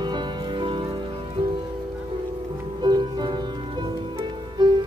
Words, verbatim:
(no speech)